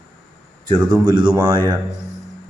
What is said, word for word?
ചെറുതും വലുതുമായ